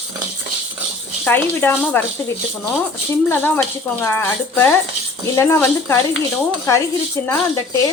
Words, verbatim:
கை விடாமல் வறுத்து விட்டுக்கணும். சிம்மில் தான் வச்சுக்கோங்க அடுப்பை, இல்லைன்னா வந்து கருகிடும். கருகிருச்சுன்னா அந்த டேஸ்ட்